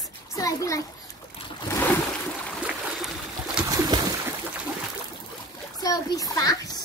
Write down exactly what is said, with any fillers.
So I'd be like, so it'd be fast.